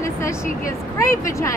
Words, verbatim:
Says she gives great vagina.